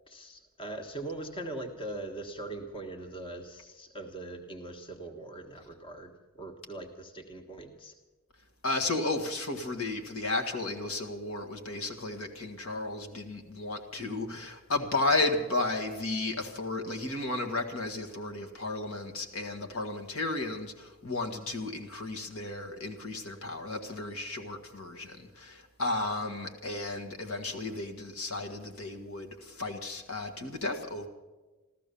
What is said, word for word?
Uh, so what was kind of like the, the starting point of the of the English Civil War in that regard, or like the sticking points? Uh, so, oh, for, for the for the actual English Civil War, it was basically that King Charles didn't want to abide by the authority, like he didn't want to recognize the authority of Parliament, and the parliamentarians wanted to increase their increase their power. That's the very short version. Um, and eventually they decided that they would fight uh, to the death over